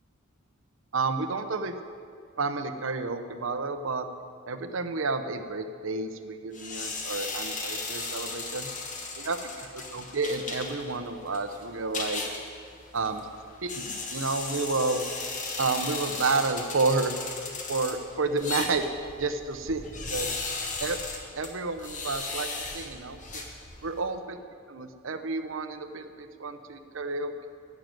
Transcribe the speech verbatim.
Um, we don't have a family karaoke battle, but every time we have a birthdays, reunions, or anniversary celebration, we have a karaoke, and every one of us will like um sing. You know, we will um we will battle for for for the mic just to sing. Because ev- every one of us like to sing. You know, we're all Filipinos. Everyone in the Philippines wants to karaoke.